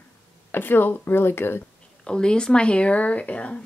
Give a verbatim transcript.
I feel really good. I'll lose my hair, yeah.